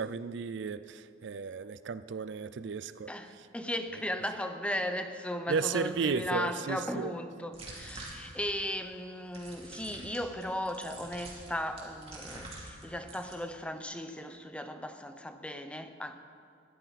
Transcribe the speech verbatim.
quindi eh, nel cantone tedesco. E che è andato bene, insomma, è servito, sì, appunto. Sì. E, sì, io però, cioè, onesta, in realtà solo il francese l'ho studiato abbastanza bene,